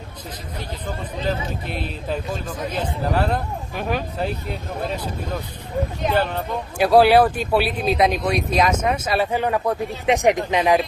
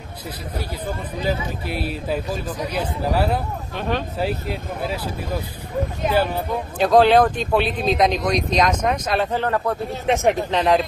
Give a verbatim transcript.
Στις συνθήκες όπως δουλεύουν και τα υπόλοιπα παιδιά στην Ελλάδα, mm-hmm. θα είχε τρομερές επιδόσεις. Τι άλλο να πω? Εγώ λέω ότι πολύτιμη ήταν η βοήθειά σας, αλλά θέλω να πω, επειδή χτες έδειχνα ένα